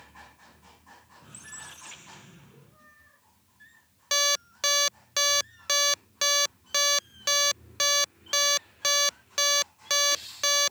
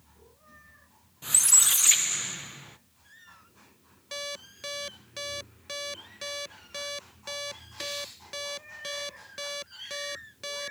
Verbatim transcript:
(no speech)